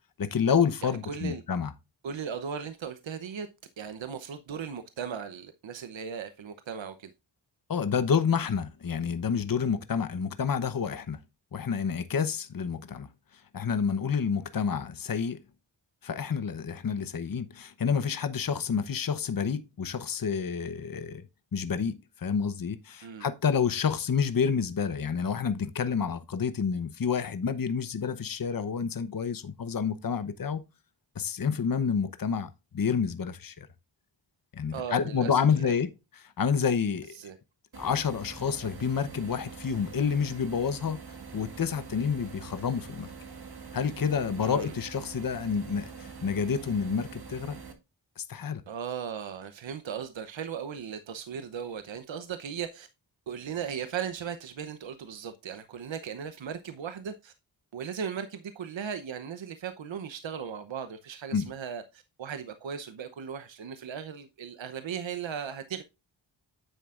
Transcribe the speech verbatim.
لكن لو يعني الفرد في كل ال المجتمع كل الأدوار اللي أنت قُلتها ديّة، يعني ده المفروض دور المجتمع ال الناس اللي هي في المجتمع وكده. آه، ده دورنا إحنا، يعني ده مش دور المجتمع، المجتمع ده هو إحنا، وإحنا انعكاس للمجتمع. إحنا لمّا نقول المجتمع سيء، فإحنا ال إحنا اللي سيئين. هنا ما فيش حد شخص ما فيش شخص بريء وشخص آه، مش بريء، فاهم قصدي إيه؟ إمم. حتى لو الشخص مش بيرمي زبالة، يعني لو إحنا بنتكلم على قضية إن في واحد ما بيرميش زبالة في الشارع وهو إنسان كويس ومحافظ على المجتمع بتاعه، بس تسعين في المية من المجتمع بيرمي زبالة في الشارع. يعني آه، عارف الموضوع عامل للأسف زي يعني. إيه؟ عامل زي إزاي؟ عشرة أشخاص راكبين مركب، واحد فيهم اللي مش بيبوّظها والتسعة التانيين اللي بيخرّموا في المركب. هل كده براءة إمم. الشخص ده أن ن نجدته إن المركب تغرق؟ استحالة. آه، أنا فهمت قصدك، حلو أوي التصوير دوّة، يعني أنت قصدك هي كلّنا هي فعلًا شبه التشبيه اللي أنت قُلته بالضبط، يعني كلّنا كإننا في مركب واحدة، ولازم المركب دي كلّها يعني الناس اللي فيها كلّهم يشتغلوا مع بعض، ما فيش حاجة إمم. اسمها واحد يبقى كويس والباقي كلّه وِحِش، لإن في الآخر الأغلبية هي اللي هتغ